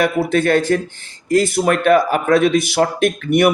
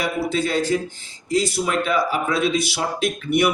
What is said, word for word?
করতে চাইছেন এই সময়টা আপনারা যদি সঠিক নিয়ম